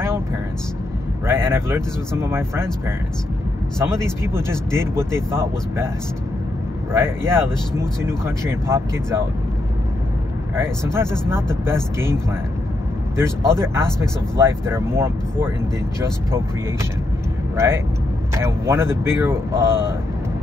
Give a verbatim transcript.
my own parents, right? And I've learned this with some of my friends' parents. Some of these people just did what they thought was best, right? Yeah, let's just move to a new country and pop kids out, right? Sometimes that's not the best game plan. There's other aspects of life that are more important than just procreation, right? And one of the bigger uh,